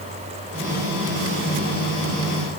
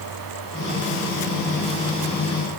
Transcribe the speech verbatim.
(no speech)